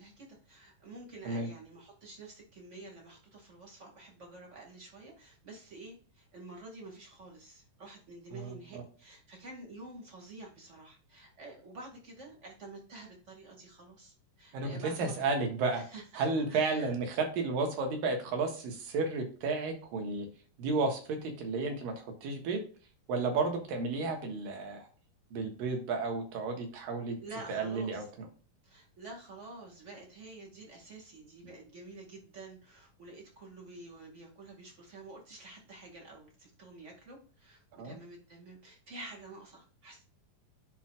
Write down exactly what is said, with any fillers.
كده. ممكن أ تمام. يعني ما أحطش نفس الكمية اللي محطوطة في الوصفة، باحب أجرّب أقلل شوية، بس إيه، المرّة دي ما فيش خالص، راحت من دماغي آه، نهائي، آه. فكان يوم فظيع بصراحة. آآ وبعد كده اعتمدتها بالطريقة دي خلاص. أنا آآ كنت بعد لسه ما هاسألِك بقى، هل فعلًا خدتِ الوصفة دي بقت خلاص السر بتاعِك ودي وصفتِك اللي هي أنتِ ما تحطّيش بيض، والّا برضه بتعمليها بال بالبيض بقى وتقعدي تحاولي ت لأ تقللي أو خلاص. تن لأ خلاص، بقت هي دي الأساسي، دي بقت جميلة جدًا، ولقيت كُلّه بي بياكلها بيشكر فيها، ما قُلتش لحد حاجة الأول، سِبتهم ياكلوا آه. وتمام التمام. فيها حاجة ناقصة؟ حس